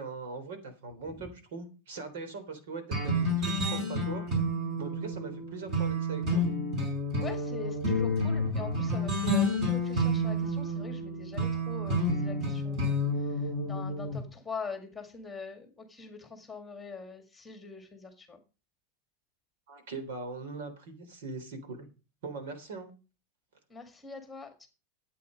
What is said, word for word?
Un- En vrai, tu as fait un bon top, je trouve. C'est intéressant parce que ouais, tu as, des trucs propres à toi. Mais en tout cas, ça m'a fait plaisir de parler de ça avec toi. Ouais, c'est c'est toujours cool. Et en plus, ça m'a fait euh, beaucoup réfléchir sur la question. C'est vrai que je m'étais jamais trop euh, posé la question de- d'un d'un top trois euh, des personnes euh, en qui je me transformerais euh, si je devais choisir, tu vois. Ok, bah on en a appris, c'est c'est cool. Bon, bah merci, hein. Merci à toi.